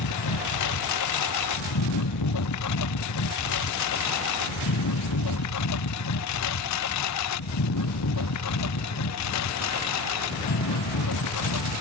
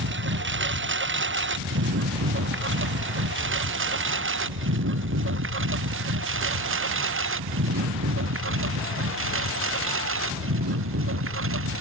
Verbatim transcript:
(no speech)